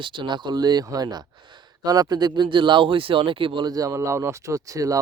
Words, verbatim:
চেষ্টা না করলেই হয় না। কারণ আপনি দেখবেন যে লাউ হয়েছে, অনেকেই বলে যে আমার লাউ নষ্ট হচ্ছে, লাউ